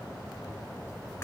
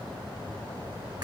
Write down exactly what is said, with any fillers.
(no speech)